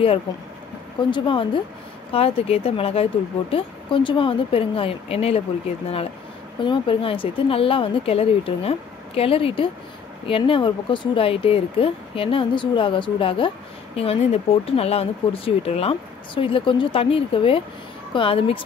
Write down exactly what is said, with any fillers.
இருக்கும். கொஞ்சமாக வந்து காரத்துக்கு ஏற்ற மிளகாய் தூள் போட்டு கொஞ்சமாக வந்து பெருங்காயம் எண்ணெயில் பொரிக்கிறதுனால கொஞ்சமாக பெருங்காயம் சேர்த்து நல்லா வந்து கிளறி விட்டுருங்க. கிளறிட்டு எண்ணெய் ஒரு பக்கம் சூடாகிட்டே இருக்குது. எண்ணெய் வந்து சூடாக சூடாக நீங்கள் வந்து இந்த போட்டு நல்லா வந்து பொரிச்சு விட்டுடலாம். ஸோ இதில் கொஞ்சம் தண்ணி இருக்கவே அதை மிக்ஸ்